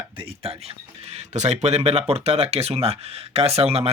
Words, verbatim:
de Italia. Entonces ahí pueden ver la portada, que es una casa, una